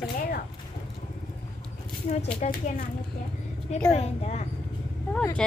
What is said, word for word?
摘了，因为我觉得见到那些那个人的，然后摘。